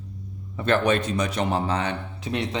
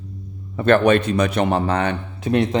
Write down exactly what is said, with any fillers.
I've got way too much on my mind. Too many things